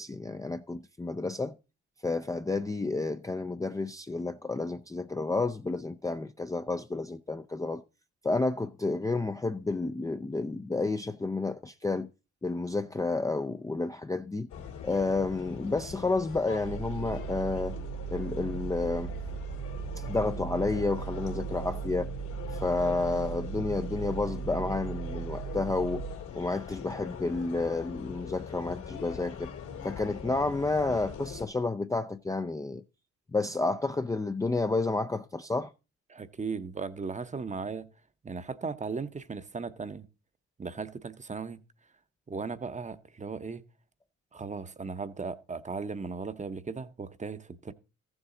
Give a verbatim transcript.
يعني أنا كنت في مدرسة ف في إعدادي آآ كان المُدرِّس يقول لك آه لازم تذاكر غصب، لازم تعمل كذا غصب، لازم تعمل كذا غصب، فأنا كنت غير مُحِب ل ل لل بأي شكل من الأشكال للمذاكرة أو وللحاجات دي، آمم بس خلاص بقى يعني هم آآ ال ال ضغطوا عليّا وخلّوني أذاكر عافية، فالدنيا الدنيا باظت بقى معايا من من وقتها و وما عدتش باحب ال المذاكرة وما عدتش باذاكر، فكانت نوعًا ما قصة شبه بتاعتك يعني، بس أعتقد ال الدنيا بايظة معاك أكتر صح؟ أكيد بعد اللي حصل معايا، يعني حتى ما اتعلمتش من السنة التانية. دخلت تالتة ثانوي وأنا بقى اللي هو إيه، خلاص أنا هبدأ أتعلم من غلطي قبل كده وأجتهد في الترم